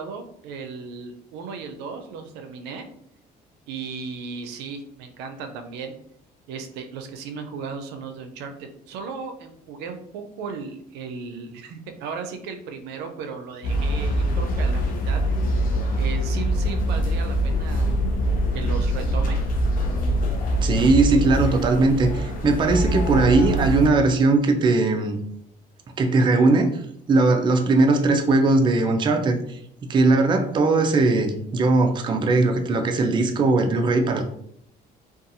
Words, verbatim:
El uno y el dos los terminé y sí, me encantan también. Este, los que sí no he jugado son los de Uncharted. Solo jugué un poco el, el ahora sí que el primero, pero lo dejé creo que a la mitad. Eh, sí, sí valdría la pena que los retome. Sí, sí, claro, totalmente. Me parece que por ahí hay una versión que te, que te reúne lo- los primeros tres juegos de Uncharted. Y que la verdad todo ese, yo pues compré lo que, lo que es el disco o el Blu-ray para